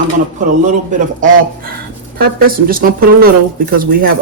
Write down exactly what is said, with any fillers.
I'm going to put a little bit of all-purpose. I'm just going to put a little because we have